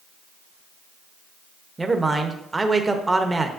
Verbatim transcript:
Never mind, I wake up automatic.